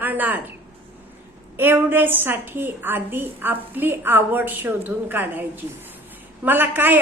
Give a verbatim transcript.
राहणार एवढ्यासाठी आधी आपली आवड शोधून काढायची. मला काय